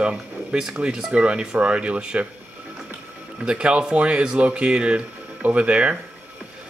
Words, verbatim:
Um, basically, just go to any Ferrari dealership. The California is located over there.